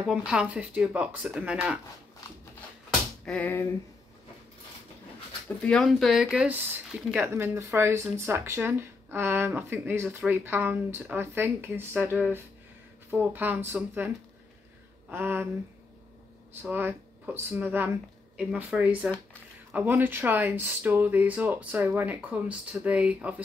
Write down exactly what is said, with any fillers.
one pound fifty a box at the minute. Um, the Beyond Burgers, you can get them in the frozen section. Um, I think these are three pounds, I think, instead of four pounds something. Um, so I put some of them in my freezer. I want to try and store these up so when it comes to the, obviously,